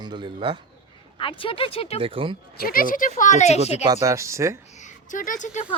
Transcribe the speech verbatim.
আলহামদুলিল্লাহ। আর ছোট ছোট দেখুন ছোট ছোট ফল এসে গেছে, কচি কচি পাতা আসছে, ছোট ছোট